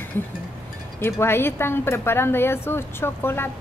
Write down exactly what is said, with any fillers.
Y pues ahí están preparando ya sus chocolates.